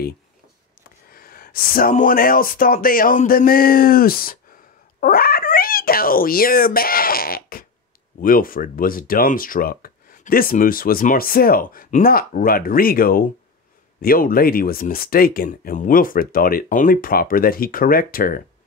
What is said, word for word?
Someone else thought they owned the moose. Rodrigo, you're back. Wilfred was dumbstruck. This moose was Marcel, not Rodrigo. The old lady was mistaken, and Wilfred thought it only proper that he correct her.